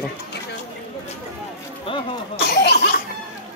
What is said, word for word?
हो हो हो